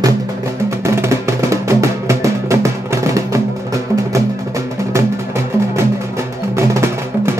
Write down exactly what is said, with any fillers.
(no speech)